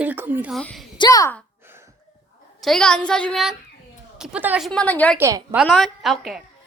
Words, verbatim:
드릴 겁니다. 자, 저희가 안 사주면 기프트가 십만 원 열 개, 만 원 아홉 개.